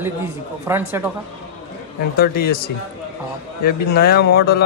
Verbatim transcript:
front set होगा N thirty S C, ये भी नया मॉडल